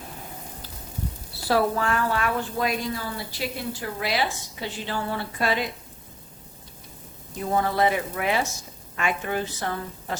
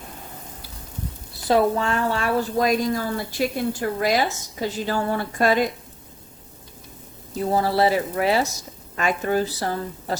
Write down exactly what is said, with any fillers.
So while I was waiting on the chicken to rest, because you don't want to cut it, you want to let it rest, I threw some a